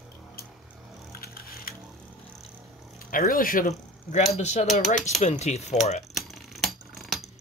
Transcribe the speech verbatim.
I really should have grabbed a set of right spin teeth for it.